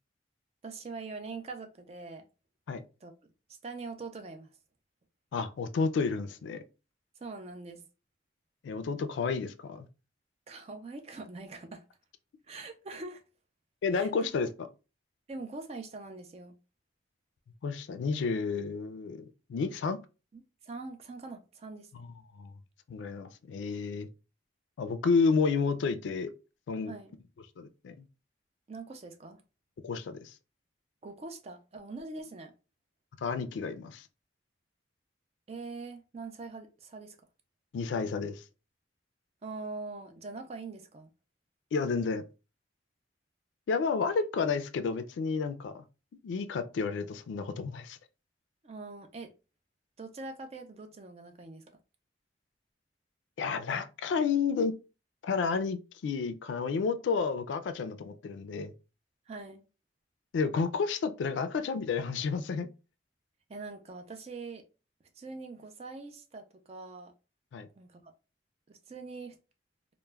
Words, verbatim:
私はよにん家族で、はい。と、下に弟がいます。あ、弟いるんですね。そうなんです。え、弟可愛いですか？可愛くはないかな。え、何個下ですか？でもごさい下なんですよ。こ下、にじゅうに、さん？ さん、さんかな？ さん ですあね。あー、そんぐらいなんですね。ええ。あ、僕も妹いて、そん、はい。こ下ですね。何個下ですか？ ごこ下です。ご 個下。あ、同じですね。あと兄貴がいます。えー、何歳は差ですか？にさい差です。ああー、じゃあ仲いいんですか？いや、全然。いや、まあ悪くはないですけど、別になんか、いいかって言われるとそんなこともないですね。あー、え、どちらかというとどっちの方が仲いいんですか？いや、仲いいで言ったら兄貴かな。妹は僕赤ちゃんだと思ってるんで。はい。でもごこ下ってなんか赤ちゃんみたいな話しません？え、なんか私、普通にごさい下とか、はい。なんか、普通に